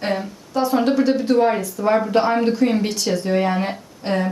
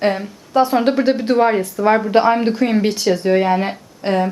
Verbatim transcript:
Ee, daha sonra da burada bir duvar yazısı var. Burada I'm the Queen Bitch yazıyor. Yani e,